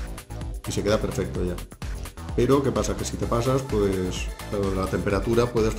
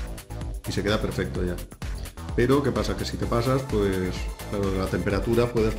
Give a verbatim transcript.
y se queda perfecto ya. Pero ¿qué pasa? Que si te pasas, pues la temperatura puede